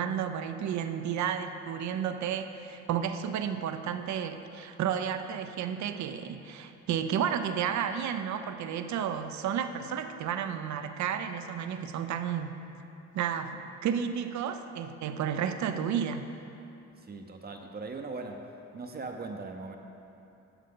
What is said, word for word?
por ahí tu identidad, descubriéndote, como que es súper importante rodearte de gente que, que, que, bueno, que te haga bien, ¿no? Porque de hecho son las personas que te van a marcar en esos años que son tan, nada, críticos, este, por el resto de tu vida. Sí, total. Y por ahí uno, bueno, no se da cuenta de momento